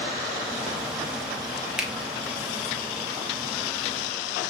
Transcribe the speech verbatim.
(no speech)